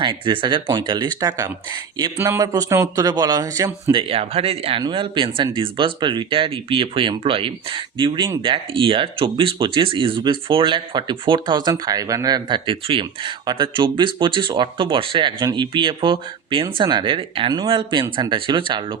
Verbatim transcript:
সাঁত্রিশ হাজার পঁয়তাল্লিশ টাকা। এফ নাম্বার প্রশ্নের উত্তরে বলা হয়েছে the average annual pension disburse by retired EPFO employee during that year চব্বিশ পঁচিশ is rupees four lakh forty four thousand five hundred and thirty three অর্থাৎ চব্বিশ পঁচিশ অর্থবর্ষে একজন ইপিএফও পেনশনারের অ্যানুয়াল পেনশনটা ছিল চার লক্ষ